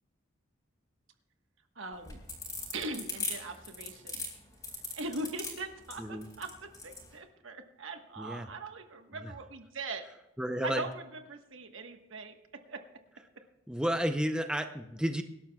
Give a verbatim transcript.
Um, and did observations. And we didn't talk Mhm. about the Big Dipper at all. Yeah. I don't even remember Yeah. what we did. I don't Really? remember seeing anything. Well, you I did you